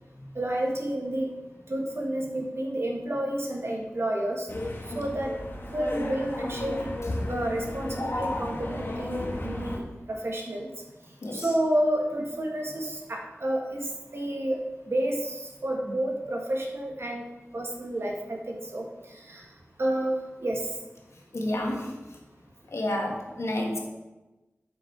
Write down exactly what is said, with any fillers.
loyalty in the truthfulness between the employees and the employers, so that will build and shape uh, responsibility and accountability in the professionals. Yes. So truthfulness is, uh, uh, is the base for both professional and personal life, I think so. Uh, yes. Yeah. Yeah. Next.